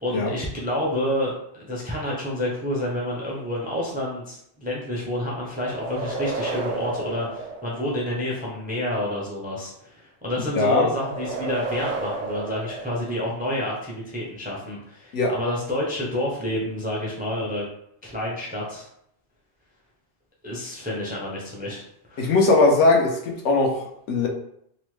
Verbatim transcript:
Und Ja. ich glaube, das kann halt schon sehr cool sein, wenn man irgendwo im Ausland ländlich wohnt, hat man vielleicht auch wirklich richtig schöne Orte oder man wohnt in der Nähe vom Meer oder sowas. Und das sind so Ja. Sachen, die es wieder wert machen würden, sage ich quasi, die auch neue Aktivitäten schaffen. Ja. Aber das deutsche Dorfleben, sage ich mal, oder Kleinstadt, ist, finde ich, einfach nichts für mich. Ich muss aber sagen, es gibt auch noch